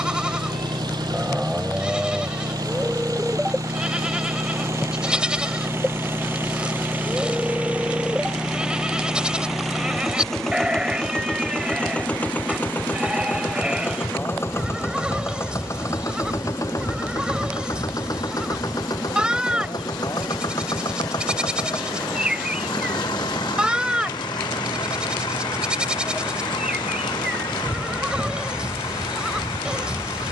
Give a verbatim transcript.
(no speech)